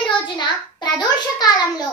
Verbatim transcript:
రోజున ప్రదోష కాలంలో